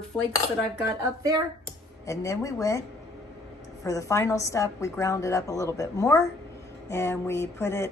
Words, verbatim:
flakes that I've got up there. And then we went for the final step. We ground it up a little bit more and we put it